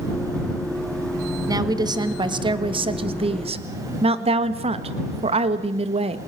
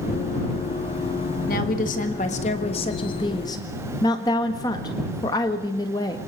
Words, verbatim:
Now we descend by stairways such as these. Mount thou in front, for I will be midway.